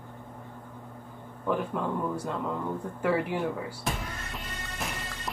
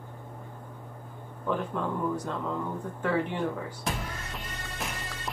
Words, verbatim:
What if Mamamoo is not Mamamoo, the third universe?